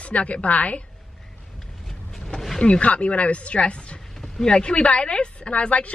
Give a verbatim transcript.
snuck it by. And you caught me when I was stressed. And you're like, can we buy this? And I was like,